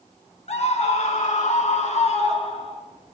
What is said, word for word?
(no speech)